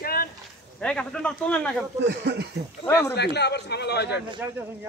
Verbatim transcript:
এই কাছে তোলেন না কেন আবার সামাল হয়ে যায়